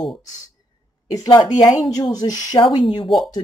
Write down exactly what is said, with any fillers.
thoughts. It's like the angels are showing you what to